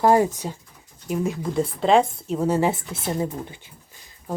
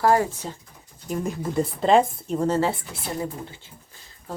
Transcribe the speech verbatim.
каються, і в них буде стрес, і вони нестися не будуть.